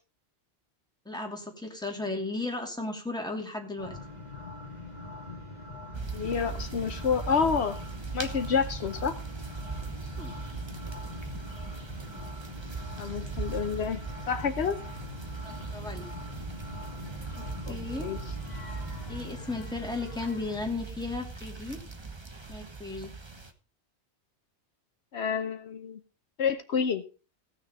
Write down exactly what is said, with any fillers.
لا، هبسط لك سؤال شوية. ليه رقصة مشهورة قوي لحد دلوقتي؟ ليه رقصة مشهورة؟ اه مايكل جاكسون صح؟ الحمد لله صح كده؟ برافو عليك. ايه ايه اسم الفرقة اللي كان بيغني فيها فريدي ميركوري؟ فرقة كوين.